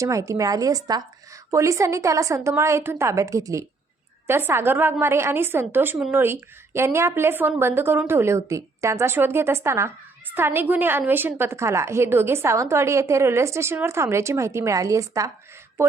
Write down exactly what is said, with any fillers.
असल्याची माहिती मिळाली असता पोलिसांनी त्याला संतमाळा येथून ताब्यात घेतली। तर सागर वाघमारे आणि संतोष मुन्नोळी यांनी आपले फोन बंद करून ठेवले होते। त्यांचा शोध घेत असताना स्थानिक गुन्हे अन्वेषण पथकाला हे दोघे सावंतवाडी येथे रेल्वे स्टेशनवर थांबल्याची माहिती मिळाली असता